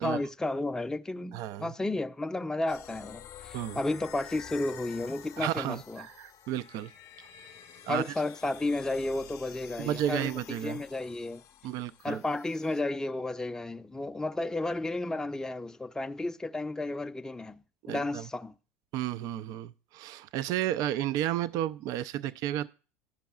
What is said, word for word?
हाँ, मतलब इसका वो है लेकिन हाँ हाँ, सही है, मतलब मजा आता है वो। हम्म, अभी तो पार्टी शुरू हुई है, वो कितना हाँ हाँ, फेमस हुआ। बिल्कुल। हर आज सा- शादी में जाइए वो तो बजेगा ही, बजेगा हर ही डीजे बजेगा। में जाइए, हर बिल्कुल। पार्टीज में जाइए वो बजेगा ही। वो मतलब एवरग्रीन बना दिया है उसको, ट्वेंटीज के टाइम का एवरग्रीन है डांस एकदम। सॉन्ग। हम्म हम्म हम्म। ऐसे अ, इंडिया में तो ऐसे देखिएगा